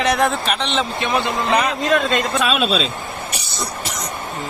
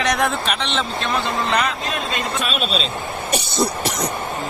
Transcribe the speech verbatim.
ஏதாவது கடல்ல முக்கியமா சொல்லணும்னா மீனவர் கைது சாவல பாரு